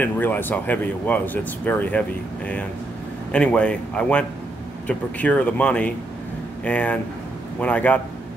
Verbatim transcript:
didn't realize how heavy it was. It's very heavy. And anyway, I went to procure the money, and when I got